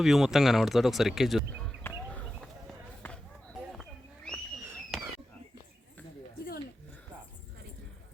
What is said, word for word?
View మొత్తం కనబడుతుంది. ఒకసారి ఎక్కి చూ.